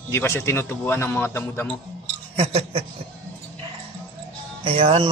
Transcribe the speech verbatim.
Hindi pa siya tinutubuan ng mga damo-damo. Ayan.